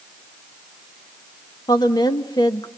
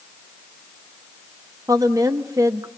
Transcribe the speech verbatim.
While the men fed